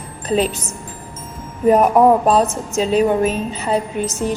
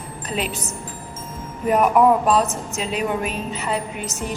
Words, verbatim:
clips. We are all about delivering high precision